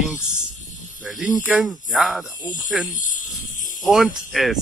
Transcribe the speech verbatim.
links der linken, ja, da oben, und es